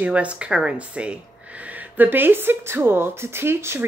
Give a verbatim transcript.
U S currency. The basic tool to teach